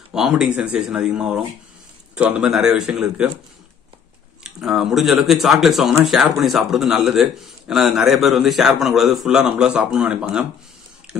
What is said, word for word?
Vomiting sensation அதிகமா வரும். So அந்த மாதிரி நிறைய விஷயங்கள் இருக்கு. முடிஞ்ச அளவுக்கு சாக்லேட்ஸ் வாங்கினா ஷேர் பண்ணி சாப்பிடுறது நல்லது. ஏன்னா நிறைய பேர் வந்து ஷேர் பண்ணக்கூடாது, ஃபுல்லா நம்மளா சாப்பிடணும்னு நினைப்பாங்க.